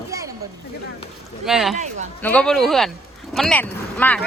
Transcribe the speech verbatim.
แม่หนูก็ไม่รู้เพื่อนมันแน่นมาก